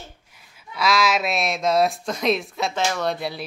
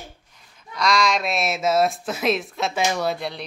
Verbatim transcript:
अरे दोस्तों इसका तो बहुत जल्दी